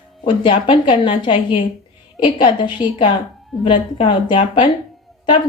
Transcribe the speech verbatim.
उद्यापन करना चाहिए। एकादशी का व्रत का उद्यापन तब